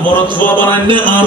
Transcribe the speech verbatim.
বড় থুয়া বানায় না